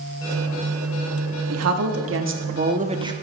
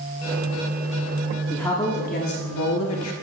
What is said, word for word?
He hobbled against the wall of a tree.